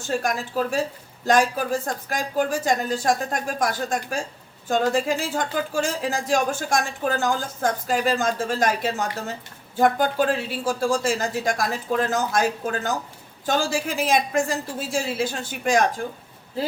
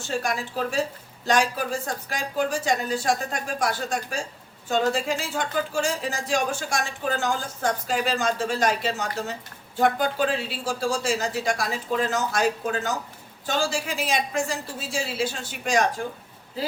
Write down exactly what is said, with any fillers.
অবশ্যই কানেক্ট করবে, লাইক করবে, সাবস্ক্রাইব করবে, চ্যানেলের সাথে থাকবে, পাশে থাকবে। চলো দেখে নিই ঝটপট করে এনার্জি। অবশ্যই কানেক্ট করে নাও সাবস্ক্রাইবের মাধ্যমে, লাইকের মাধ্যমে। ঝটপট করে রিডিং করতে করতে এনার্জিটা কানেক্ট করে নাও, হাইপ করে নাও। চলো দেখে নিই অ্যাট প্রেজেন্ট তুমি যে রিলেশনশিপে আছো